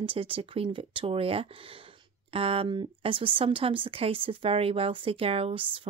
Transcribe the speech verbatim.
to Queen Victoria, um, as was sometimes the case with very wealthy girls